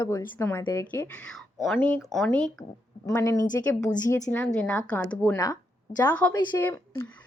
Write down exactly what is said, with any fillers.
বলছি তোমাদেরকে, অনেক অনেক মানে নিজেকে বুঝিয়েছিলাম যে না কাঁদবো না, যা হবে সে